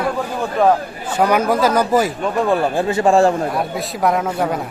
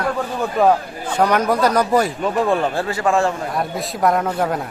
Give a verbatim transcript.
সমান বলতে নব্বই নব্বই বললাম, এর বেশি বাড়া যাবে না, আর বেশি বাড়ানো যাবে না।